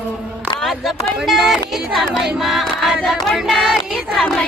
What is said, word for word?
आज पंढरीचा महिमा, आज पंढरीचा महिमा.